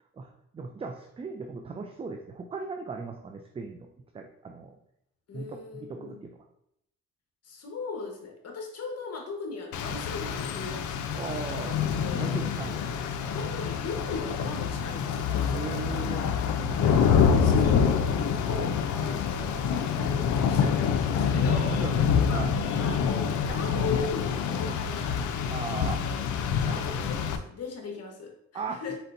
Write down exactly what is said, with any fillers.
あ、でも、じゃあスペインで本当楽しそうですね。他に何かありますかね、スペインの行きたい、あの、う見と、見とくっていうのは。ーそうですね。私ちょうど、まあ、特にあのバルセロナに住んでまして、ああ、バルセロナ、はい。本当にリヨンの山の近いんですよ。スキーもできて、おっしゃる通りなんですけど、なんか、あの、山の上にああ、あの、電車で行けます。あ、